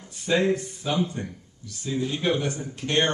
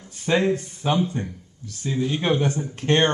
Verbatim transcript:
Say something. You see, the ego doesn't care